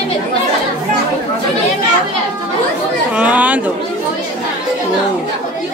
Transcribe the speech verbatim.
Ando.